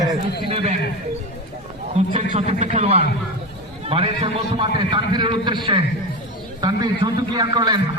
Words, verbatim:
হচ্ছেন চতুর্থ খেলোয়াড় বাড়িয়েছেন মধ্যমাঠে তানভীরের উদ্দেশ্যে। তানভীর দ্রুত ক্লিয়ার করলেন।